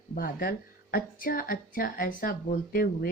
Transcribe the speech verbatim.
बादल अच्छा अच्छा ऐसा बोलते हुए